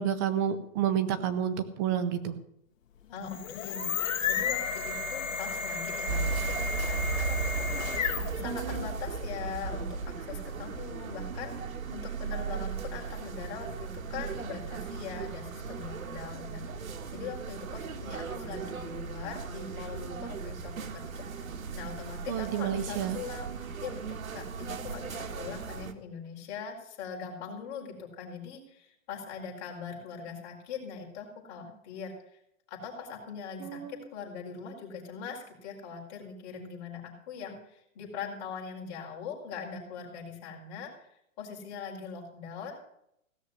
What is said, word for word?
Keluarga kamu meminta kamu untuk pulang gitu? Ah, oke. Jadi waktu itu tuh pas lagi evakuasi mereka, karena kan sangat terbatas ya untuk akses ke kamu, bahkan untuk penerbangan pun antar negara waktu itu kan dibatasi ya, ada sistem lockdown. Nah, jadi waktu itu posisinya aku lagi di luar, di mall dulu waktu itu aku kerja. Nah, otomatis Oh, aku di nggak bisa Malaysia. pulang. Iya betul Kak, jadi aku nggak bisa pulang kan ya ke Indonesia segampang dulu gitu kan. Jadi pas ada kabar keluarga sakit, nah itu aku khawatir. Atau pas akunya lagi sakit, keluarga di rumah juga cemas gitu ya, khawatir mikirin gimana aku yang di perantauan yang jauh, nggak ada keluarga di sana, posisinya lagi lockdown,